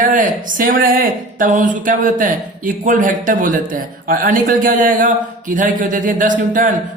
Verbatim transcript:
Same रहे तब हम उसको क्या बोल देते हैं, इक्वल वेक्टर बोल देते हैं। और अनइक्वल क्या हो जाएगा कि इधर क्या दे दिए दस न्यूटन